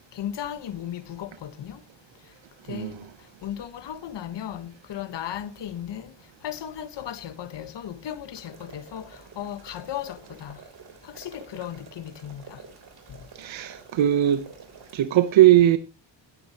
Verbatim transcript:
굉장히 몸이 무겁거든요. 근데 음. 운동을 하고 나면 그런 나한테 있는 활성산소가 제거돼서 노폐물이 제거돼서 어, 가벼워졌구나. 확실히 그런 느낌이 듭니다. 그 이제 커피